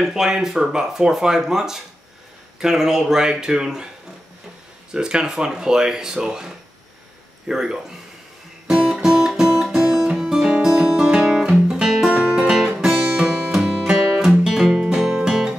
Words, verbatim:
Been playing for about four or five months. Kind of an old rag tune, so it's kind of fun to play. So here we go.